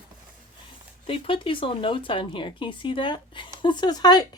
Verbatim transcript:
They put these little notes on here. Can you see that? It says, hi,